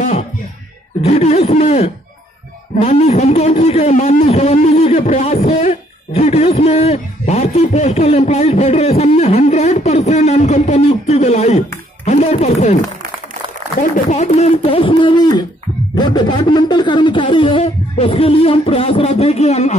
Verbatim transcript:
GDS में माननीय संतोष जी के माननीय शिवंदी जी के प्रयास से जीडीएस में भारतीय पोस्टल एम्प्लॉइज फेडरेशन ने हंड्रेड परसेंट अनकंपनी नियुक्ति दिलाई, हंड्रेड परसेंट। और डिपार्टमेंट पोस्ट में भी जो डिपार्टमेंटल कर्मचारी है उसके लिए हम प्रयासरत है कि